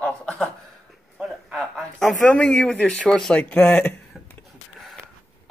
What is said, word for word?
Oh, what? I, I I'm filming you with your shorts like that.